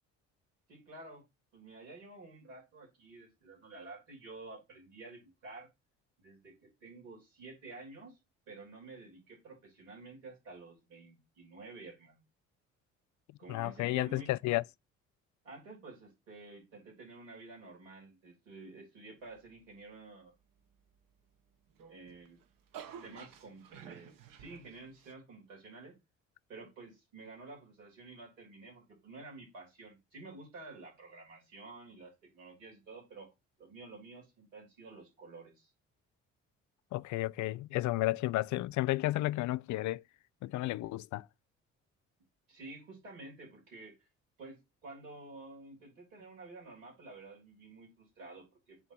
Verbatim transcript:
Sí, claro. Pues mira, ya llevo un rato aquí este, dándole al arte. Yo aprendí a dibujar desde que tengo siete años, pero no me dediqué profesionalmente hasta los veintinueve, hermano. Como Ah, me ok, ¿y sentí antes qué muy... hacías? Antes, pues, este, intenté tener una vida normal. Estu- estudié para ser ingeniero en sistemas, com- eh, sí, ingeniero en sistemas computacionales, pero pues me ganó la frustración y no la terminé porque pues no era mi pasión. Sí me gusta la programación y las tecnologías y todo, pero lo mío, lo mío siempre han sido los colores. Ok, ok, eso me da chimba. Sie- Siempre hay que hacer lo que uno quiere, lo que a uno le gusta. Sí, justamente, porque pues cuando intenté tener una vida normal, pues la verdad viví muy frustrado porque